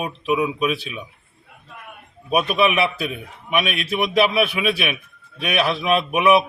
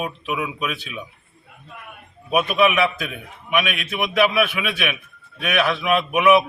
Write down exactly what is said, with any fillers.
তরুণ করেছিলাম গতকাল রাত্রে। মানে ইতিমধ্যে আপনারা শুনেছেন যে হাসনাবাদ ব্লক